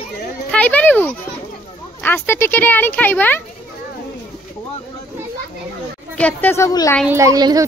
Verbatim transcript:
खाई पारिबु आस्ते टिके आनी खाइबा केते सब लाइन लागले सब